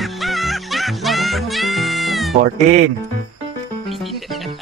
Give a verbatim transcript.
fourteen.